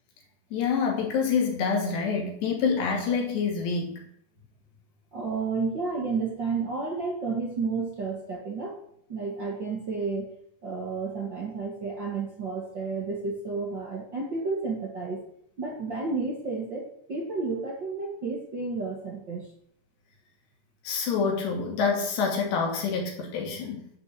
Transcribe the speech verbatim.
Yeah, because he does, right? People act like he's weak. Uh, yeah, I understand. Or like uh, his most uh, stepping up. Like I can say, uh, sometimes I say I'm exhausted. This is so hard, and people sympathize. But when he says it, people look at him like he's being uh, selfish. So true. That's such a toxic expectation.